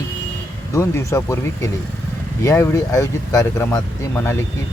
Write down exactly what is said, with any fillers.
दोन दिवसापूर्वी केले। यावेळी आयोजित कार्यक्रमात ते म्हणाले की